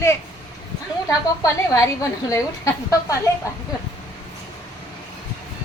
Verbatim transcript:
उठा पप्पा नहीं भारी बना ले उठा पप्पा ले भारी